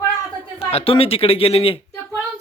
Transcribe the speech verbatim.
तुम्ही तिकडे गेले नाही.